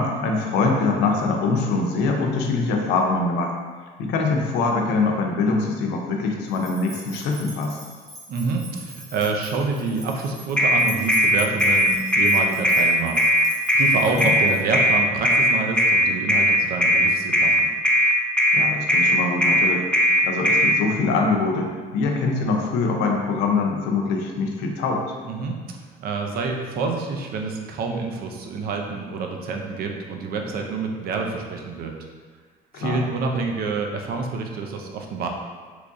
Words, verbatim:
Ein Freund, der hat nach seiner Umschulung sehr unterschiedliche Erfahrungen gemacht. Wie kann ich denn vorab erkennen, ob ein Bildungssystem auch wirklich zu meinen nächsten Schritten passt? Mhm. Äh, schau dir die Abschlussquote an und lies Bewertungen ehemaliger Teilnehmer. Prüfe auch, ob der Lehrplan praxisnah ist und die Inhalte zu deinem Berufsziel passen. Ja, das klingt schon mal gut, natürlich. Also es gibt so viele Angebote. Wie erkennst du noch früh, ob ein Programm dann vermutlich nicht viel taugt? Mhm. Äh, sei vorsichtig, wenn es kaum Infos zu Inhalten oder Dozenten gibt und die Website nur mit Werbeversprechen wirbt. Fehlen Klar. unabhängige Erfahrungsberichte, ist das oft ein Warnsignal.